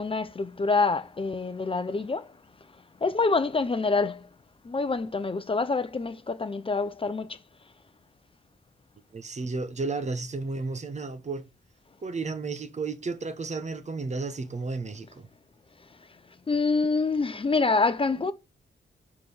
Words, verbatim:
una estructura eh, de ladrillo. Es muy bonito en general, muy bonito, me gustó. Vas a ver que México también te va a gustar mucho. Eh, Sí, yo, yo la verdad sí estoy muy emocionado por, por ir a México. ¿Y qué otra cosa me recomiendas así como de México? Mm, mira, a Cancún